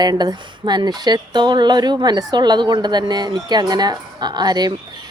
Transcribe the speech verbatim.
വേണ്ടത് മനുഷ്യത്വമുള്ളൊരു മനസ്സുള്ളത് കൊണ്ട് തന്നെ എനിക്ക് അങ്ങനെ ആരെയും